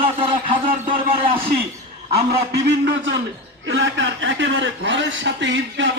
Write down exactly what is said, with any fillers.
তারা খাজার দরবারে আসি আমরা বিভিন্ন জন এলাকার একেবারে ঘরের সাথে ঈদগাহ